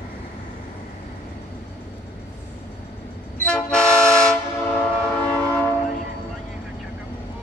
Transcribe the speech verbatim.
(no speech)